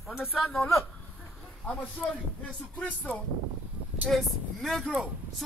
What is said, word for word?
Understand? Now look, I'm going to show you. Jesus Cristo is Negro. So